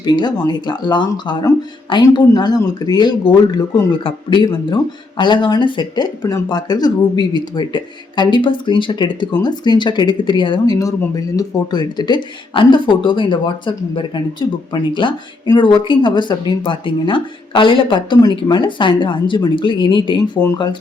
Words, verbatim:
ஷிப்பிங்கில் வாங்கிக்கலாம். லாங் ஹாரம் அயன் போடுனால உங்களுக்கு real gold லுக்கு உங்களுக்கு அப்படியே வந்துடும். அழகான செட்டு. இப்போ நம்ம பார்க்குறது ரூபி வித் ஒயிட்டு. கண்டிப்பாக ஸ்க்ரீன்ஷாட் எடுத்துக்கோங்க. ஸ்க்ரீன்ஷாட் எடுக்க தெரியாதவங்க இன்னொரு மொபைல்லேருந்து ஃபோட்டோ எடுத்துகிட்டு அந்த ஃபோட்டோவை இந்த வாட்ஸ்அப் நம்பருக்கு அனுப்பிச்சு புக் பண்ணிக்கலாம். எங்களோட ஒர்க்கிங் ஹவர்ஸ் அப்படின்னு பார்த்தீங்கன்னா காலையில் பத்து மணிக்கு மேலே சாயந்தரம் அஞ்சு மணிக்குள்ளே எனி டைம் ஃபோன் கால்ஸ்